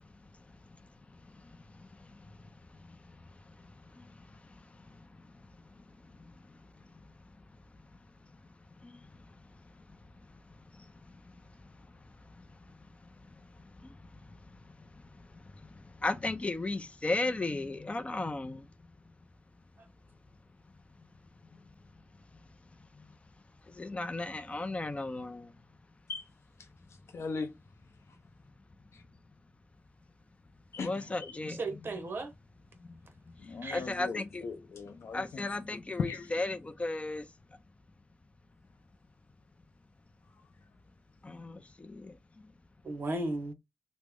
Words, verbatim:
I think it reset it. Hold on. Cause there's not nothing on there no more. Kelly. What's up, Jay? You said you think what? I said I think it. I said I think it reset it because I don't see it. Wayne.